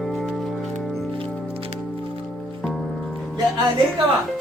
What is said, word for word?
Ya, ah, dali ka ba?